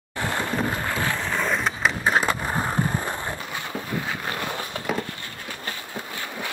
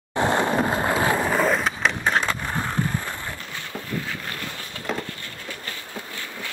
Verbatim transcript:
(no speech)